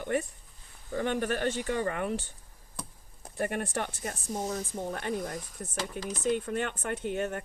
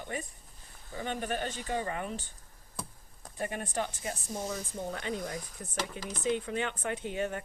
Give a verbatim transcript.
with. But remember that as you go around, they're going to start to get smaller and smaller anyway, because so can you see from the outside here, they're